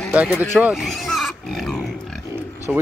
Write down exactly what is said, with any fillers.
Back at the truck.